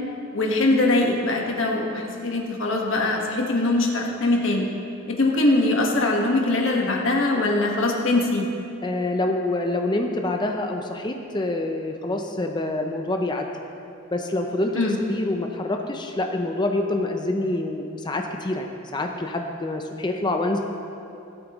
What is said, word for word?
والحلم ده ضايقِك بقى كده وحسيتِ إن أنتِ خلاص بقى صحيتِ من النوم مش هتعرفي تنامي تاني، أنتِ ممكن يأثّر على نومِك الليلة اللي بعدها والّا خلاص بتنسي؟ آآ لو لو نمت بعدها أو صحيت خلاص ب الموضوع بيعدّي، بس لو فضلت في إمم. السرير وما اتحركتش لأ، الموضوع بيفضل مأزّمني ساعات كتيرة يعني، ساعات لحد ما الصبح يطلع وانزل.